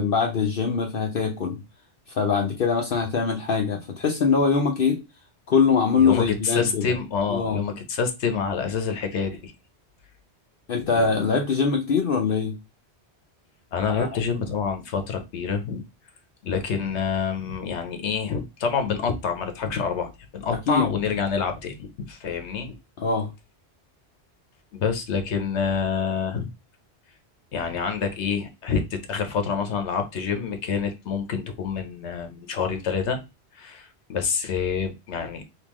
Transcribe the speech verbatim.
بعد الجيم فهتاكل، فبعد كده مثلا هتعمل حاجة، فتحس ان هو يومك ايه، كله معمول له يومك زي بلان كده. اتسيستم اه اه. يومك اتسيستم على اساس الحكايه دي. انت لعبت جيم كتير ولا ايه؟ انا لعبت جيم طبعا فتره كبيره، لكن آم، يعني ايه، طبعا بنقطع، ما نضحكش على بعض، يعني بنقطع اكيد. ونرجع نلعب تاني، فاهمني. اه. بس لكن آه، يعني عندك ايه، حته اخر فتره مثلا لعبت جيم كانت ممكن تكون من آه، من شهرين ثلاثه بس. آه، يعني